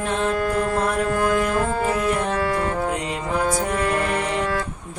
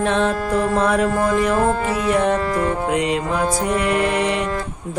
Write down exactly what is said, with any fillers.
না তোমার মনেও কি এত প্রেম আছে?